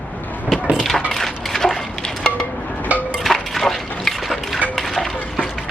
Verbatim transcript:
(no speech)